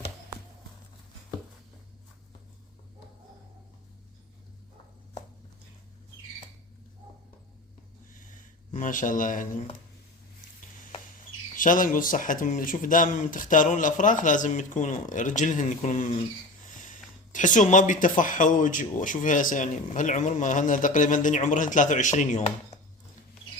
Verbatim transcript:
ما شاء الله يعني ان شاء الله نقول صحتهم. شوف دائما تختارون الافراخ لازم تكونوا رجلهن يكونوا تحسون ما بيتفحج. وشوف هسه يعني بهالعمر ما هن تقريبا دني عمرهن ثلاثة وعشرين يوم